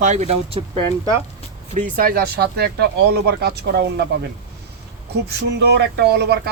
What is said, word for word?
Five, এটা হচ্ছে প্যান্টটা ফ্রি সাইজ, আর সাথে একটা অল ওভার কাজ করা ওড়না পাবেন। খুব সুন্দর একটা অল ওভার